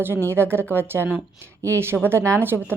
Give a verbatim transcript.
రోజు నీ దగ్గరకు వచ్చాను. ఈ శుభదినాన్ని చెబుతున్నాను.